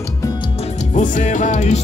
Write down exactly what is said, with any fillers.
Você vai